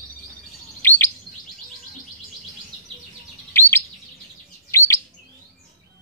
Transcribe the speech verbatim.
(no speech)